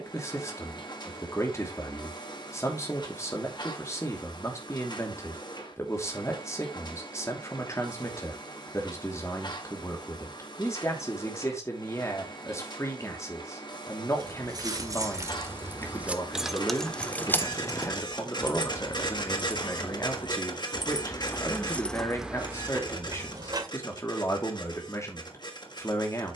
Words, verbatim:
To make the system of the greatest value, some sort of selective receiver must be invented that will select signals sent from a transmitter that is designed to work with it. These gases exist in the air as free gases and not chemically combined. If we go up in a balloon, we have to depend upon the barometer as a means of measuring altitude, which, owing to the varying atmospheric conditions, is not a reliable mode of measurement. Flowing out